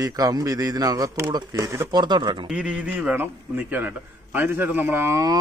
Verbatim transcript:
ഈ കമ്പി ഇത് ഇതിനകത്തൂടെ കയറ്റിയിട്ട് പുറത്തോട്ട് ഇറക്കണം. ഈ രീതിയിൽ വേണം നിൽക്കാനായിട്ട്. അതിനുശേഷം നമ്മൾ ആ